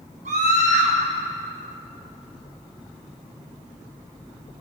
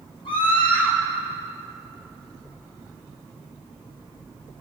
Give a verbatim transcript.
(no speech)